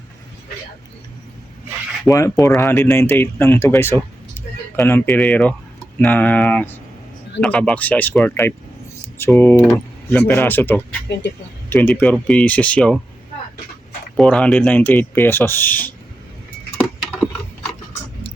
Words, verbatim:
four ninety-eight lang to guys, oh. Kanang Ferrero na nakabox siya, square type. So ilang peraso to? twenty-four pieces siya, oh. four ninety-eight pesos.